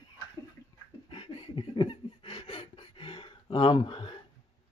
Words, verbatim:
um,